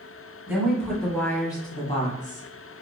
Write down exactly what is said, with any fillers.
Then we put the wires to the box.